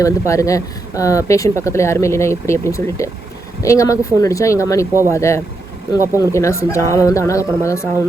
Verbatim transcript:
வந்து பாருங்கள் பேஷண்ட் பக்கத்தில் யாருமே இல்லைனா எப்படி அப்படின்னு சொல்லிட்டு எங்கள் அம்மாவுக்கு ஃபோன் அடித்தா எங்கள் அம்மா நீ போவாத, உங்கள் அப்பா உங்களுக்கு என்ன செஞ்சான், அவன் வந்து அனாதை பணமாக தான் சாகணும்